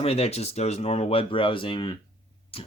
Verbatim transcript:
somebody that just does normal web browsing,